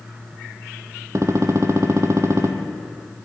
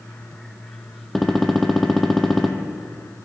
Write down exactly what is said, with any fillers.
(no speech)